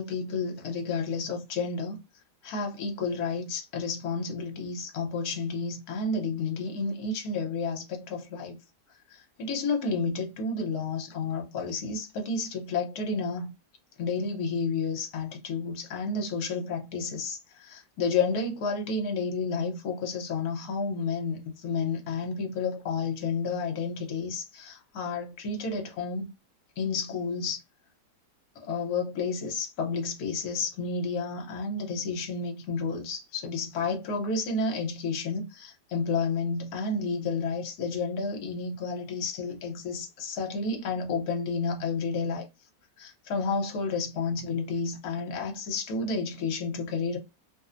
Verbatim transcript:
people, regardless of gender, have equal rights, responsibilities, opportunities, and the dignity in each and every aspect of life. It is not limited to the laws or policies, but is reflected in our daily behaviors, attitudes, and the social practices. The gender equality in a daily life focuses on how men, women, and people of all gender identities are treated at home, in schools, uh, workplaces, public spaces, media, and the decision making roles. So, despite progress in our education, employment, and legal rights, the gender inequality still exists subtly and openly in our everyday life. From household responsibilities and access to the education to career